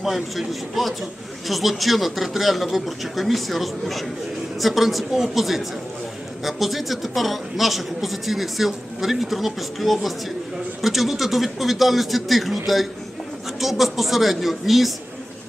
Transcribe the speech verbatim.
Маємо сьогодні ситуацію, що злочинна територіальна виборча комісія розпущена. Це принципова позиція. Позиція тепер наших опозиційних сил на рівні Тернопільської області притягнути до відповідальності тих людей, хто безпосередньо ніс